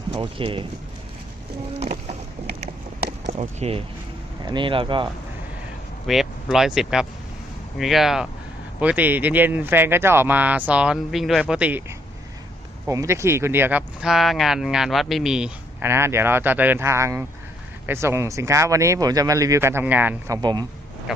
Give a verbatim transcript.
โอเคโอเคอันนี้เราก็เวฟร้อยสิบครับนี่ก็ปกติเย็นๆแฟนก็จะออกมาซ้อนวิ่งด้วยปกติผมจะขี่คนเดียวครับถ้างานงานวัดไม่มีนะเดี๋ยวเราจะเดินทางไปส่งสินค้าวันนี้ผมจะมารีวิวการทำงานของผม